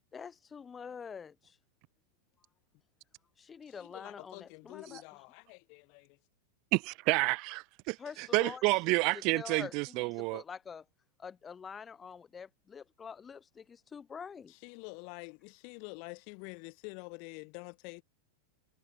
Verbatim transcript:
That's too much. She need a She look like liner a on that. fucking Mind voodoo about doll. I hate that lady. her Let me go sorority on mute. I sister can't tell take her she this no needs to more. put like a a, a liner on with that lip glo- lipstick is too bright. She look like she look like she ready to sit over there at Dante.